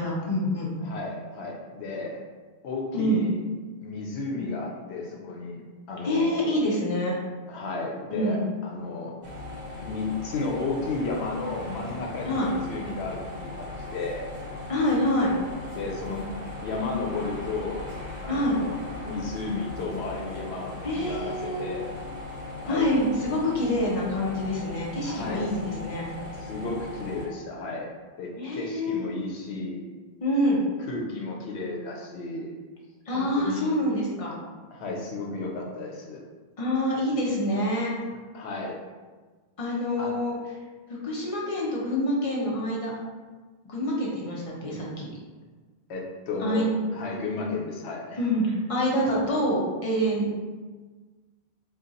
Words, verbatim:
あ、うんうん。はい、はい。で、大きうん。い湖があって、そこに、あええ、いいの、ですね。はい。で、うん。あの、みっつの大きい山の真ん中にはい。湖がある、あって、はいはい。で、その山登ると、あはい。の、湖と周りの山をへ見渡せて、え。はい。はい、すごく綺麗な感じですね。景色はい、がいいんですね。すごく綺麗でした。はい。で、え景色もいいえ。し、うん。空気も綺麗だし、本当ああ、そうに、なんですか。はい、すごく良かったです。ああ、いいですね。はい。ああ、の、福島県と群馬県の間群馬県って言いましたっけ？さっき。えっあいと、はい、群馬県です。はい。うん、間だと、ええ